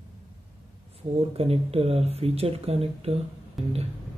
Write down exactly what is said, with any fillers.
Four connector are featured connector and